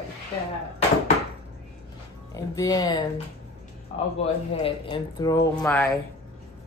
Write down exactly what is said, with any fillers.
like that. And then I'll go ahead and throw my